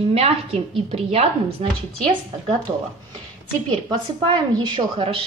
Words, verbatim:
мягким и приятным, значит тесто готово. Теперь посыпаем еще хорошо